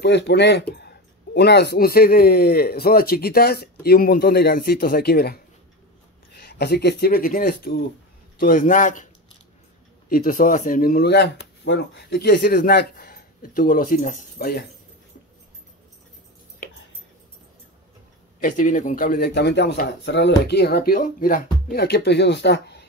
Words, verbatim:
Puedes poner unas, un set de sodas chiquitas y un montón de gancitos aquí, verá. Así que siempre que tienes tu, tu snack y tus sodas en el mismo lugar. Bueno, ¿qué quiere decir snack? Tu golosinas, vaya. Este viene con cable directamente. Vamos a cerrarlo de aquí rápido. Mira, mira qué precioso está.